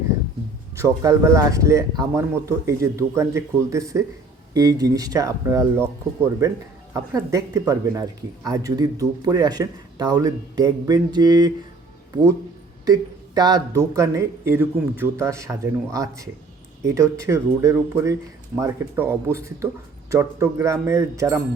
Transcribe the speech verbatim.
সকালবেলা আসলে আমার মতো এই যে দোকান যে খুলতেছে এই জিনিসটা আপনারা লক্ষ্য করবেন, আপনারা দেখতে পারবেন আর কি। আর যদি দুপুরে আসেন তাহলে দেখবেন যে প্রত্যেকটা দোকানে এরকম জুতা সাজানো আছে। এটা হচ্ছে রোডের উপরে মার্কেটটা অবস্থিত। চট্টগ্রামের যারা